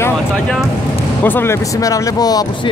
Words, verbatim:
Ματσάκια. Πώς το βλέπεις σήμερα? Βλέπω απουσίες.